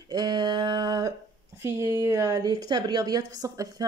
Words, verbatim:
في لكتاب الرياضيات في الصف الثاني